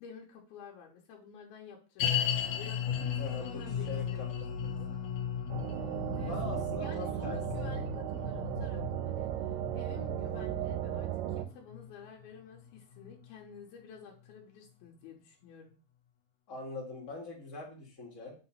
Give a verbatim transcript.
demir kapılar var. Mesela bunlardan yapacağız. Yani sonuç güvenlik adımları atarak hani, evim güvenli ve artık kimse bana zarar veremez hissini kendinize biraz aktarabilirsiniz diye düşünüyorum. Anladım. Bence güzel bir düşünce.